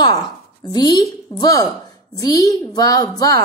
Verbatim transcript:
वा, वी व, वी वा वा.